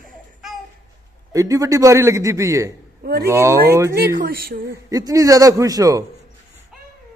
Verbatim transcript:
AD बड़ी बारी लगती पई है। वाओ जी, इतनी खुश हूँ, इतनी ज्यादा खुश हो।